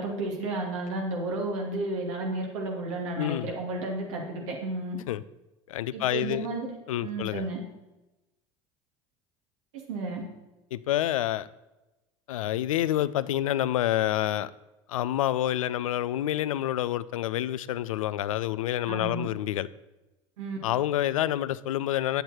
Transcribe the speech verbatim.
பேசுறேன். அதனால தான் அந்த உறவு வந்து என்னால மேற்கொள்ள முடியலன்னு நான் ம். நெனைக்கிறேன். உங்கள்ட்ட இருந்து கத்துக்கிட்டேன். ம். கண்டிப்பா இப்ப இது இந்த மாதிரி ம். ம். சொல்லுங்க. சொல்லுங்க. பேசுங்க. இப்ப அ இதே இது வந்து பார்த்தீங்கன்னா, நம்ம அம்மாவோ, இல்ல நம்மளோட உண்மையிலேயே நம்மளோட ஒருத்தங்க வெல் விஷர்ன்னு சொல்லுவாங்க. அதாவது உண்மையிலேயே நம்ம நலம் ஆமா. விரும்பிகள். ம். அவங்க ஏதாவது நம்மட்ட சொல்லும்போது என்னன்னா